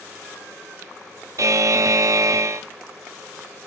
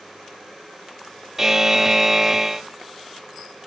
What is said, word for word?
(no speech)